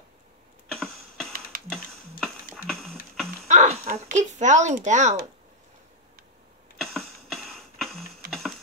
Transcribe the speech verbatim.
Ah, I keep falling down.